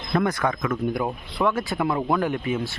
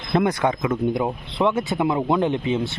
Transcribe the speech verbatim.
નમસ્કાર ખેડૂત મિત્રો, સ્વાગત છે તમારું ગોંડલ એપીએમસી